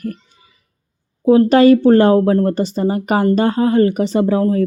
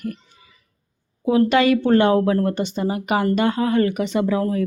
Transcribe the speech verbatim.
कोणताही पुलाव बनवत असताना कांदा हा हलकासा ब्राऊन होई